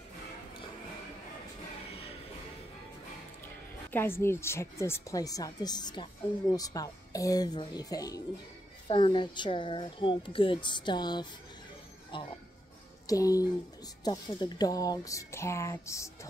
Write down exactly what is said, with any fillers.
You guys need to check this place out. This has got almost about everything. Furniture, home good stuff, uh, game, stuff for the dogs, cats,